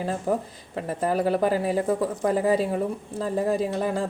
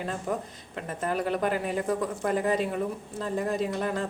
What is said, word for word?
അപ്പോൾ പണ്ടത്തെ ആളുകൾ പറയുന്നതിലൊക്കെ പല കാര്യങ്ങളും നല്ല കാര്യങ്ങളാണ്.